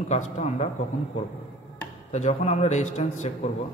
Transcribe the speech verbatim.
কাজটা আমরা কখন করব। তো যখন আমরা রেজিস্ট্যান্স চেক করব